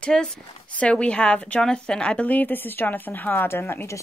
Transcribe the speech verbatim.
So we have Jonathan, I believe this is Jonathan Harden. Let me just